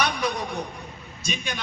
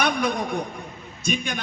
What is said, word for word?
आप लोगों को जिनके